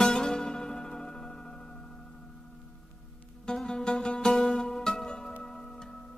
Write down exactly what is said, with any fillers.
(no speech)